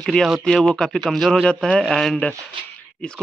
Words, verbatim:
क्रिया होती है वो काफ़ी कमज़ोर हो जाता है एंड इसको